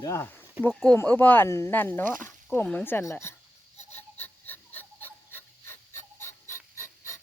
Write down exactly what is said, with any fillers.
บกกลมเออบ่อนนั่นเนาะกลมเหมือนสันแหละ